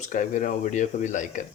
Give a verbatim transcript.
Subscribe करें और video को भी लाइक करें।